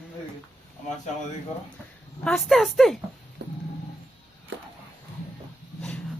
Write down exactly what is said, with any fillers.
আস্তে আস্তে